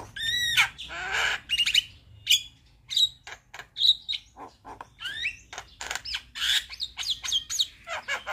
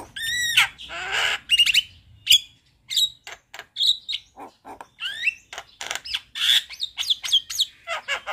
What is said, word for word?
(no speech)